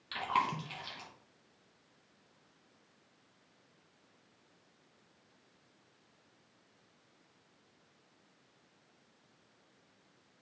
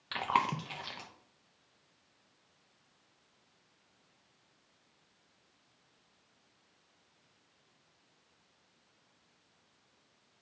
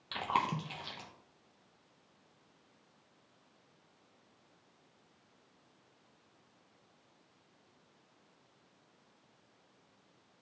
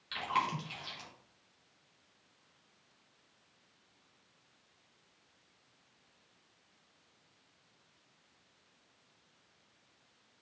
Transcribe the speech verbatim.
(no speech)